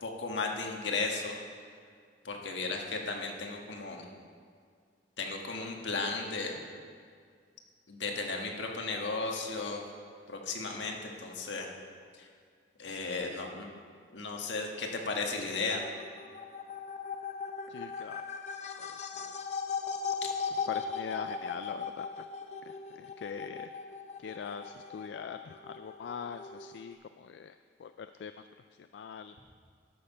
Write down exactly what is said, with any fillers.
poco más de ingreso, porque vieras que también tengo como, tengo como un plan de, de tener mi propio negocio próximamente. Entonces eh, no, no sé qué te parece la idea. Sí, claro. Me parece una idea genial, la verdad. Es que quieras estudiar algo más, así como de volverte más profesional,